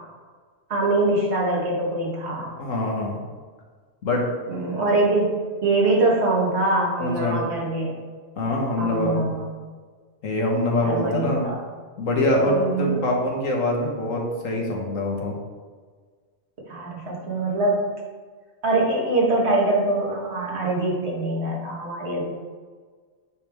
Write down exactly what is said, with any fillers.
आमी मिश्रा करके तो कोई था। हाँ बट हम्म, और एक ये भी तो सॉन्ग था हम कौन सा? नवा करके। हाँ हम हम नवाब। नवा। ये हम नवाब यार होता ना, बढ़िया था। बढ़िया। और जब हम्म, पापोन की आवाज़ में बहुत सही सॉन्ग था वो तो। यार सच में मतलब। और ये ये तो टाइटल तो हाँ, अरिजीत सिंह ने ही गाया था हमारी